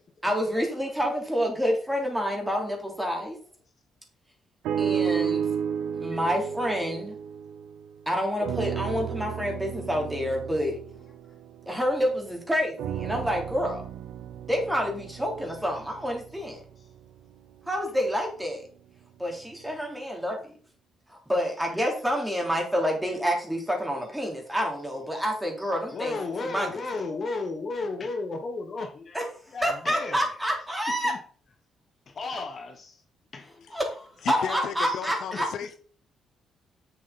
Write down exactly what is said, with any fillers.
I was recently talking to a good friend of mine about nipple size. And my friend, I don't want to put, I don't want to put my friend's business out there, but her nipples is crazy. And I'm like, girl, they probably be choking or something. I don't understand. How is they like that? But she said her man love it. But I guess some men might feel like they actually sucking on a penis. I don't know. But I said, girl, them things whoa, whoa, my whoa, whoa, whoa, whoa, hold on. Pause. You can't take adult conversation.